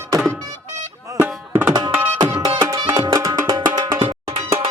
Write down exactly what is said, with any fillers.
(no speech)